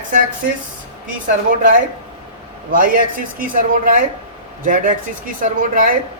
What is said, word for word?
x axis की servo drive, Y axis की servo drive, Z axis की servo drive